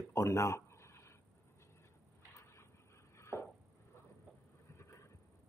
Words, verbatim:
on now.